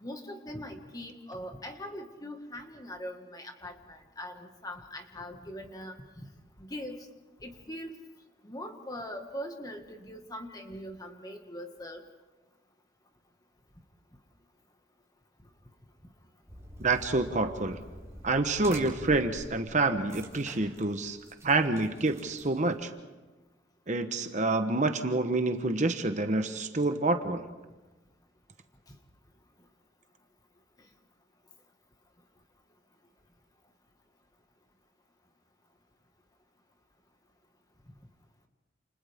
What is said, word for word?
Most of them I keep. Uh, I have a few hanging around my apartment, and some I have given a gifts. It feels more per- personal to give something you have made yourself. That's so thoughtful. I'm sure your friends and family appreciate those handmade gifts so much. It's a much more meaningful gesture than a store bought one.